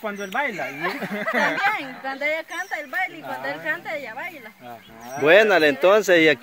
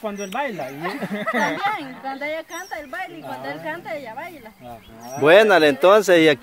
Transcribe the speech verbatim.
Cuando él baila. También, cuando ella canta, él baila y cuando ah. él canta, ella baila. Ajá. Buena, entonces, y aquí